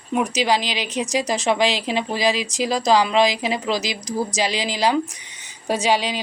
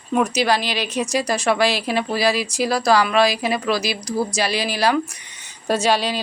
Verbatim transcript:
মূর্তি বানিয়ে রেখেছে। তো সবাই এখানে পূজা দিচ্ছিল, তো আমরাও এখানে প্রদীপ ধূপ জ্বালিয়ে নিলাম। তো জ্বালিয়ে